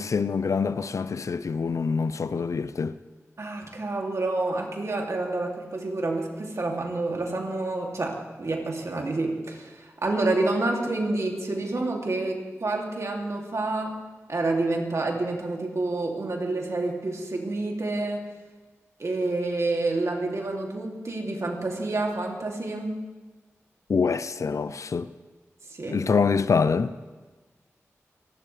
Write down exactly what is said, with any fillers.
Essendo un grande appassionato di serie T V, non, non so cosa dirti. Ah, cavolo, anche io ero andata a colpo sicuro, questa, questa la fanno, la sanno, cioè, gli appassionati, sì. Allora, arriva un altro indizio, diciamo che qualche anno fa era diventa- è diventata tipo una delle serie più seguite e la vedevano tutti di fantasia, fantasy. Westeros. Il Sì. Trono di Spade?